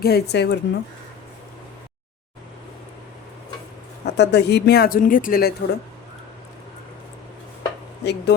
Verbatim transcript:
घ्यायचं आहे वरनं. आता दही मी अजून घेतलेलं आहे थोडं, एक दोन